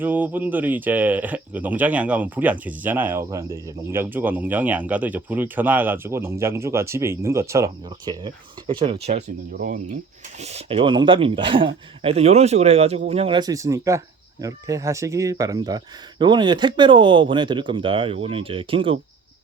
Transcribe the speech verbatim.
주분들이 이제 그 농장에 안 가면 불이 안 켜지잖아요. 그런데 이제 농장주가 농장에 안 가도 이제 불을 켜놔 가지고 농장주가 집에 있는 것처럼 이렇게 액션을 취할 수 있는 요런 요런 농담입니다. 하여튼 요런 식으로 해 가지고 운영을 할 수 있으니까 이렇게 하시기 바랍니다. 요거는 이제 택배로 보내 드릴 겁니다. 요거는 이제 긴급